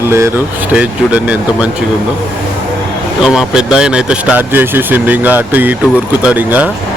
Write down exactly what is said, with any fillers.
లేరు. స్టేజ్ చూడండి ఎంత మంచిగా ఉందో. మా పెద్ద ఆయన అయితే స్టార్ట్ చేసేసింది, ఇంకా అటు ఇటు ఉరుకుతాడు. ఇంకా